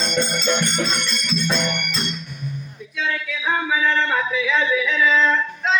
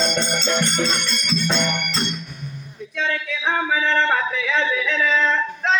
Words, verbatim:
विचार केला मनाला मात्र ह्या वेळेला